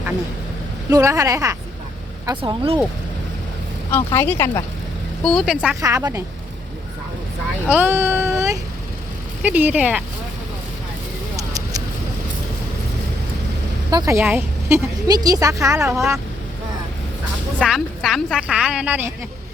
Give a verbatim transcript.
อันนี้ลูกละเท่าไรค่ะเอาสองลูกเอาขายคือกันป่ะปูเป็นสาขาบ่เนี่ยเอ้ยก็ดีแท้ก็ขยายมีกี่สาขาแล้วคะสามสามสาขาแล้วนะนี่